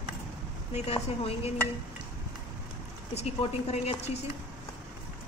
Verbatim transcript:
नहीं तो ऐसे होएंगे नहीं। इसकी कोटिंग करेंगे अच्छी सी।